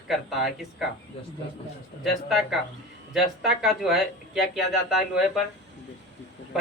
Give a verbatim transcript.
करता है, किसका, जस्ता का। जस्ता का जो है क्या किया जाता है लोहे पर